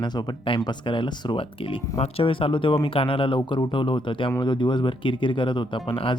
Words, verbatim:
सोबत टाइमपास करायला सुरुवात केली. मागच्या वेळेस आलो तेव्हा मी कानाला लवकर उठवलं होतं, त्यामुळे तो दिवसभर किरकिर करत होता. पण आज